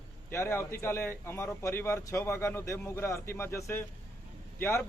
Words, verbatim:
ત્યારે આવતીકાલે અમારો પરિવાર છ વાગ્યાનો દેવમોગરા આરતીમાં જશે. ત્યાર